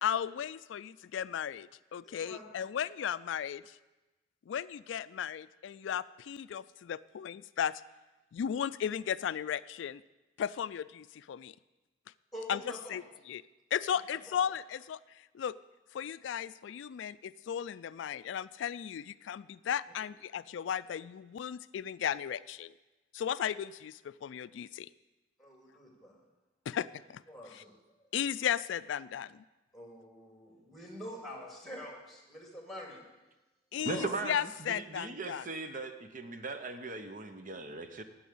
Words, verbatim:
I'll wait for you to get married, okay? And when you are married, when you get married and you are peed off to the point that you won't even get an erection, perform your duty for me. I'm just saying to you. It's all, it's all, it's all, look, for you guys, for you men, it's all in the mind. And I'm telling you, you can be that angry at your wife that you won't even get an erection. So what are you going to use to perform your duty? Oh, we do it, man. Easier said than done. Oh, we know ourselves. Minister Mary. Easier Mister said than done. Did you just done. say that you can be that angry that you won't even get an erection?